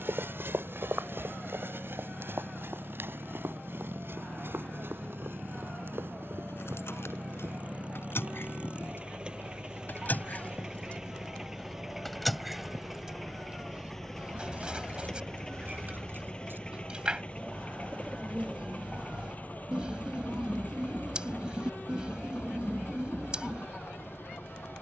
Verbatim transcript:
(no speech)